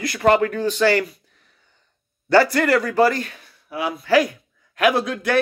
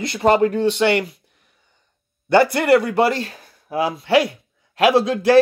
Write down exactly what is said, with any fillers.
you should probably do the same. That's it, everybody. Um, hey, have a good day.